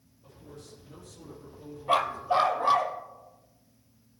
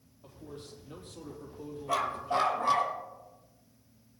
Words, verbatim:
Of course, no sort of proposal was